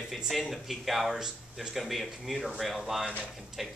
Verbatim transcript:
If it's in the peak hours, there's going to be a commuter rail line that can take